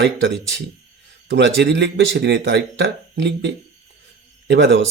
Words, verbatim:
তারিখটা দিচ্ছি, তোমরা যেদিন লিখবে সেদিনের তারিখটা লিখবে। এবার দেখো